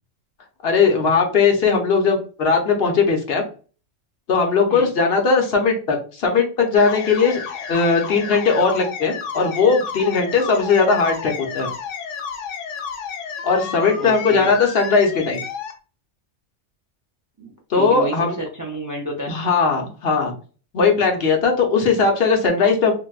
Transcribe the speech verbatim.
अरे वहां पे से हम लोग जब रात में पहुंचे बेस कैंप, तो हम लोग को हम्म। जाना था समिट तक। समिट तक जाने के लिए अ, तीन घंटे और लगते हैं, और वो तीन घंटे सबसे ज्यादा हार्ड ट्रैक होता है। और समिट पे हमको ओके। जाना था सनराइज के टाइम। तो क्योंकि वही हम, सबसे अच्छा मूवमेंट होता है। हाँ हाँ, वही प्लान किया था। तो उस हिसाब से अगर सनराइज पे